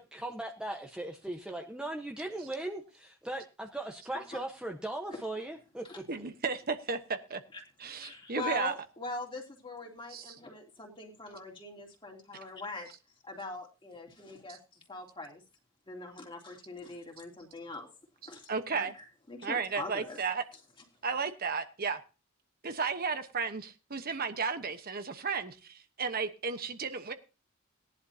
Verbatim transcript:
combat that if, if you feel like, no, you didn't win, but I've got a scratch off for a dollar for you. you well, well, this is where we might implement something from our genius friend Tyler Went about, you know, can you guess the sell price? Then they'll have an opportunity to win something else. Okay. All right. I like that. I like that. Yeah. Because I had a friend who's in my database and is a friend, and I and she didn't win.